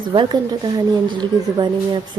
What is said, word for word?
welcome to कहानी अंजलि की ज़ुबानी में आपसे